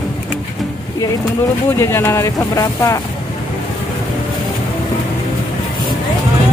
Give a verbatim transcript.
Ya hitung dulu Bu, jajanan Arifah berapa?